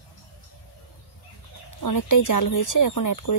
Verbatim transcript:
অনেকটাই জাল হয়েছে, এখন অ্যাড করে